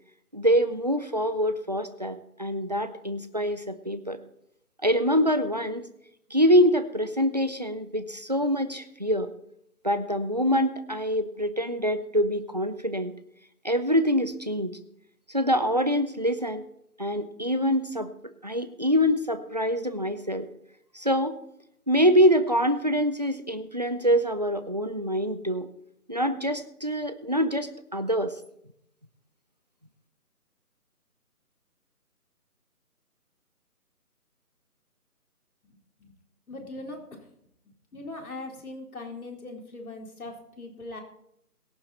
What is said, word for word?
They move forward faster, and that inspires the people. I remember once giving the presentation with so much fear, but the moment I pretended to be confident, everything is changed. So the audience listened, and even sup- I even surprised myself. So maybe the confidence is influences our own mind too, not just uh, not just others. But you know, you know, I have seen kindness influence tough people